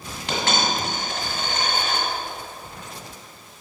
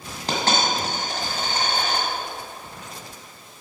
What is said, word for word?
(no speech)